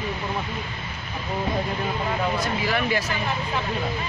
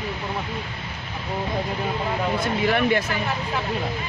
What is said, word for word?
Informasi aku tanya dengan sembilan biasanya.